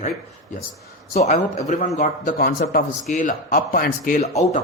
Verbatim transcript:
right? Yes. So I hope everyone got the concept of scale up and scale out